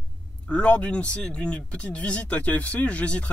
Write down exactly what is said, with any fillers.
lors d'une, d'une petite visite à K F C, j'hésiterai